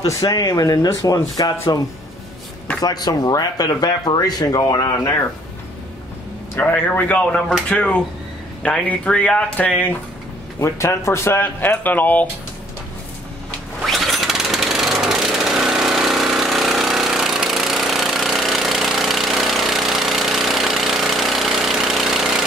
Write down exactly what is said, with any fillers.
the same, and then this one's got some, it's like some rapid evaporation going on there. All right, here we go, number two, ninety-three octane with ten percent ethanol.